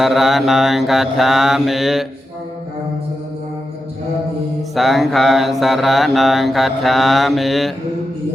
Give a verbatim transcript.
สรณังคัจฉามิสังฆังสรณังคัจฉามิ